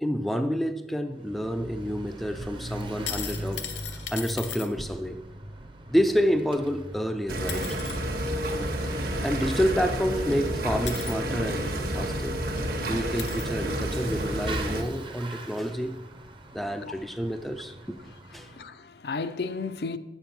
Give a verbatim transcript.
in one village can learn a new method from someone hundred of, hundreds of kilometers away. This way impossible earlier, right? And digital platforms make farming smarter and faster. Do you think future agriculture will rely more on technology than traditional methods? I think future